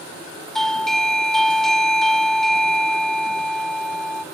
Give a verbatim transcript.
(no speech)